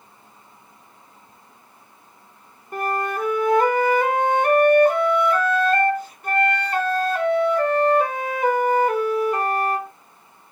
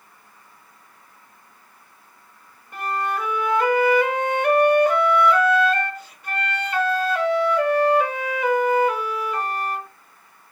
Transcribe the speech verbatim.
(no speech)